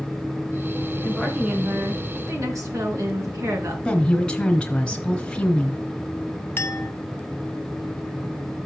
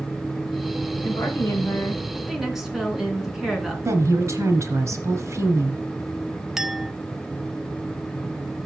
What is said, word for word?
Embarking in her, they next fell in Caravel. Then he returned to us, all fuming.